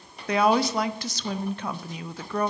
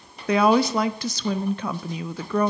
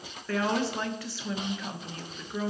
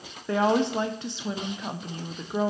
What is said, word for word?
They always liked to swim in company with a grown